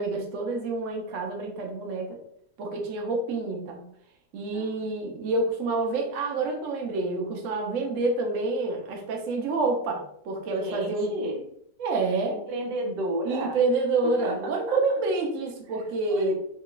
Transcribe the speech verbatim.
amigas todas iam lá em casa brincar de boneca, porque tinha roupinha e tal. E, e eu costumava ver, ah, agora que eu lembrei, eu costumava vender também as pecinhas de roupa, porque elas Gente, faziam... É. Empreendedora. Empreendedora. Agora que eu lembrei disso, porque